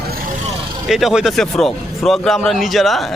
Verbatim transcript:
এটা হইতেছে ফ্রক ফ্রকরা আমরা নিজেরা